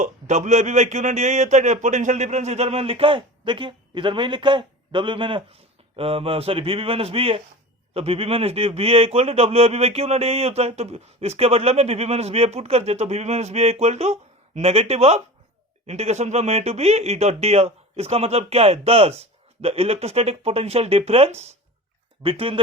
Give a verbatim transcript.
W A B by Q not यही होता है, पोटेंशियल डिफरेंस इधर में लिखा है, देखिए इधर में ही लिखा है, डब्ल्यू मैंने sorry B B minus B है, तो B B minus B A equal to W A B by Q not यही होता है, तो इसके बदले में बी बी माइनस बी ए पुट कर दे, तो B B minus B A equal to negative of integration from A to B E dot D L. इसका मतलब क्या है, दस the electrostatic potential difference between the